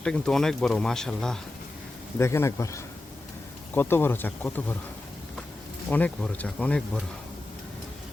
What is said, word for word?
এটা কিন্তু অনেক বড়, মাশাআল্লাহ। দেখেন একবার কত বড় চাক, কত বড়, অনেক বড় চাক, অনেক বড়।